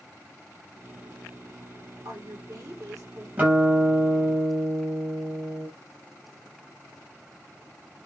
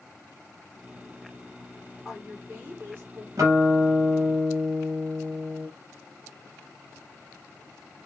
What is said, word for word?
Are your babies born?